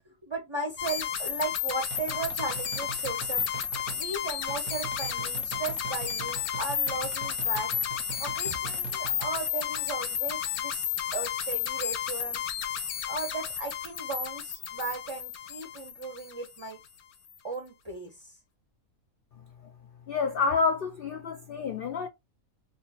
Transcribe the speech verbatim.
But myself, like whatever challenges shows up, be it emotional spending, stress buying, or losing track, occasionally uh, there is always this uh, steady reassurance uh, that I can bounce back and keep improving at my own pace. Yes, I also feel the same. You know,